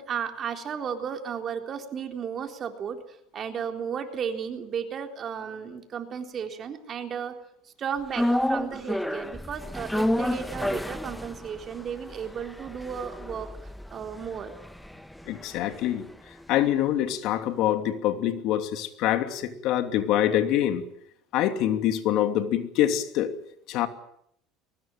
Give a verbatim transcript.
uh, ASHA worker, uh, workers need more support and uh, more training, better um, compensation, and uh, strong backup from the healthcare. Because uh, if they get a better compensation, they will able to do a work uh, more. Exactly. And you know, let's talk about the public versus private sector divide again. I think this one of the biggest challenges